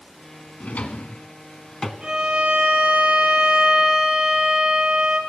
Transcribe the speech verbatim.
(no speech)